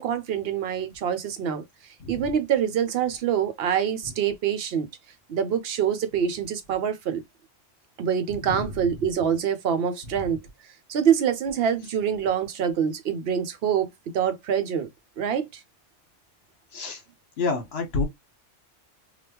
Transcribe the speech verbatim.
confident in my choices now. Even if the results are slow, I stay patient. The book shows the patience is powerful. Waiting calmful is also a form of strength. So these lessons help during long struggles. It brings hope without pressure, right? Yeah, I too.